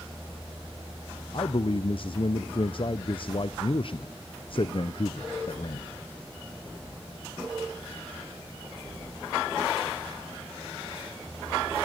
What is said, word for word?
I believe Missus Wyndham thinks I dislike Englishmen, said Vancouver at length.